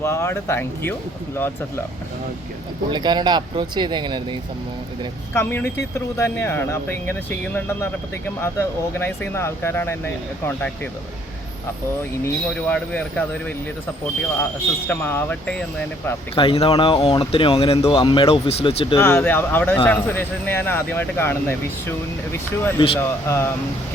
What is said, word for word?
ഒരുപാട് thank you, lots of love. പുള്ളിക്കാരോട് approach ചെയ്ത് എങ്ങനെയായിരുന്നു ഈ സംഭവം? ഇതിന് കമ്മ്യൂണിറ്റി ത്രൂ തന്നെയാണ്. അപ്പോൾ ഇങ്ങനെ ചെയ്യുന്നുണ്ടെന്ന് പറഞ്ഞപ്പോഴത്തേക്കും അത് ഓർഗനൈസ് ചെയ്യുന്ന ആൾക്കാരാണ് എന്നെ കോൺടാക്ട് ചെയ്തത്. അപ്പോൾ ഇനിയും ഒരുപാട് പേർക്ക് അതൊരു വലിയൊരു സപ്പോർട്ടീവ് സിസ്റ്റം ആവട്ടെ എന്ന് തന്നെ പ്രാർത്ഥിക്കും. കഴിഞ്ഞ തവണ ഓണത്തിനോ അങ്ങനെ എന്തോ അമ്മയുടെ ഓഫീസിൽ വെച്ചിട്ട് അതെ അവിടെ വെച്ചാണ് സുരേഷിനെ ഞാൻ ആദ്യമായിട്ട് കാണുന്നത്. വിഷു വിഷു അല്ലല്ലോ